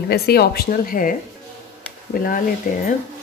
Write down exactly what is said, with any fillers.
वैसे ये ऑप्शनल है, मिला लेते हैं।